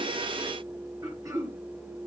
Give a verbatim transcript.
(no speech)